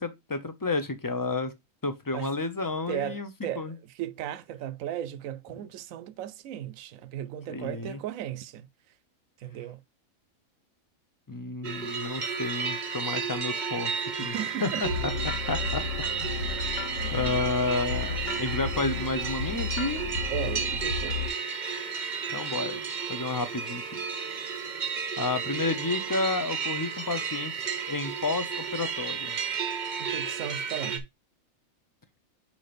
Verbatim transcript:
tetraplégica, que ela sofreu uma Mas lesão e te- ficou. te- ficar tetraplégico é a condição do paciente. A pergunta é qual é a Sim. intercorrência, entendeu? Hum, não sei. Deixa eu marcar meus pontos aqui. Ah, a gente vai fazer mais uma minha aqui? É, fechou. Então, bora. Fazer uma rapidinho aqui. A primeira dica: ocorrer com pacientes em pós-operatório. Infecção hospitalar.